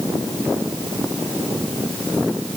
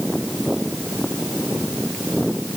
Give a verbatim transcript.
(no speech)